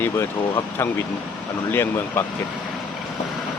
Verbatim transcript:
นี่เบอร์โทรครับช่างวินถนนเลี่ยงเมืองปากเกร็ด